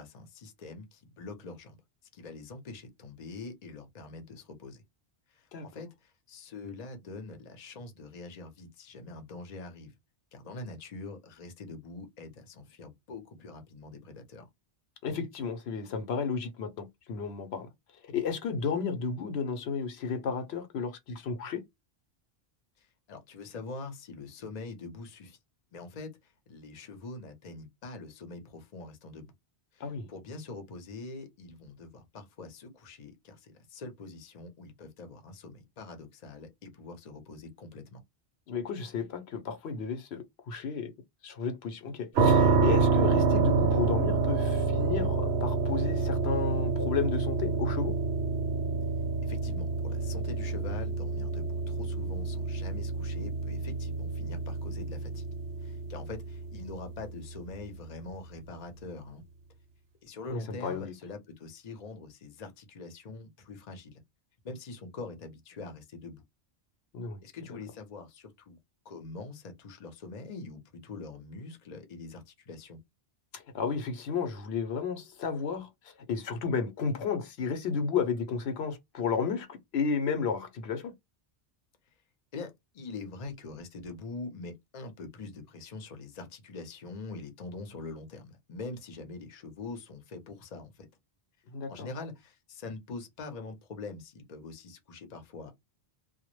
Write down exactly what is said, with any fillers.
grâce à un système qui bloque leurs jambes, ce qui va les empêcher de tomber et leur permettre de se reposer. En fait, D'accord. cela donne la chance de réagir vite si jamais un danger arrive, car dans la nature, rester debout aide à s'enfuir beaucoup plus rapidement des prédateurs. Effectivement, c'est ça me paraît logique maintenant, tu me m'en parles. Et est-ce que dormir debout donne un sommeil aussi réparateur que lorsqu'ils sont couchés? Alors, tu veux savoir si le sommeil debout suffit. Mais en fait, les chevaux n'atteignent pas le sommeil profond en restant debout. Ah oui. Pour bien se reposer, ils vont devoir parfois se coucher, car c'est la seule position où ils peuvent avoir un sommeil paradoxal et pouvoir se reposer complètement. Mais écoute, je savais pas que parfois ils devaient se coucher et changer de position. OK. Et est-ce que rester debout pour dormir peut finir par poser certains problèmes de santé aux chevaux? Effectivement, pour la santé du cheval, dormir debout trop souvent sans jamais se coucher peut effectivement finir par causer de la fatigue. Car en fait, il n'aura pas de sommeil vraiment réparateur, hein. Et sur le Oui, long ça me paraît terme, logique. cela peut aussi rendre ses articulations plus fragiles, même si son corps est habitué à rester debout. Oui, oui, Est-ce que tu voulais d'accord. savoir surtout comment ça touche leur sommeil ou plutôt leurs muscles et les articulations? Alors oui, effectivement, je voulais vraiment savoir et surtout même comprendre si rester debout avait des conséquences pour leurs muscles et même leur articulation. Eh bien, il est vrai que rester debout met un peu plus de pression sur les articulations et les tendons sur le long terme, même si jamais les chevaux sont faits pour ça en fait. En D'accord. général, ça ne pose pas vraiment de problème s'ils peuvent aussi se coucher parfois.